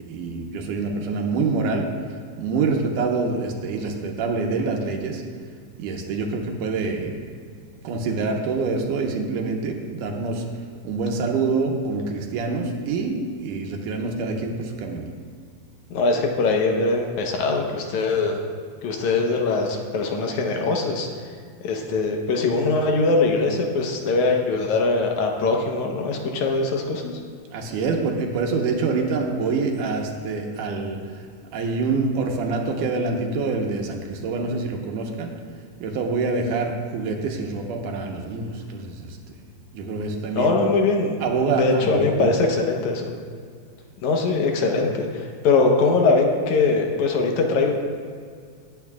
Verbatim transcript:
y yo soy una persona muy moral, muy respetado este, y respetable de las leyes, y este, yo creo que puede considerar todo esto y simplemente darnos un buen saludo como cristianos y, y retirarnos cada quien por su camino. No, es que por ahí he empezado, que usted, que usted es de las personas generosas. Este, pues si uno ayuda a la iglesia, pues debe ayudar al prójimo, ¿no? ¿Has escuchado esas cosas? Así es, porque por eso de hecho ahorita voy a este, al... hay un orfanato aquí adelantito, el de San Cristóbal, no sé si lo conozcan, y ahorita voy a dejar juguetes y ropa para los niños, entonces este, yo creo que eso también... No, no, muy bien, aboga, de hecho a mí me parece excelente eso. No, sí, excelente, pero ¿cómo la ven que pues ahorita trae